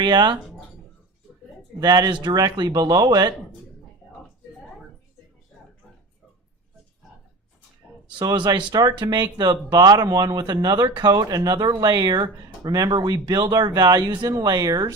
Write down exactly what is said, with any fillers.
area that is directly below it. So as I start to make the bottom one with another coat, another layer, remember we build our values in layers.